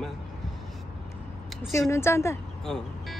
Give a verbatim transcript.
Siêu nó chân ta. Ờ.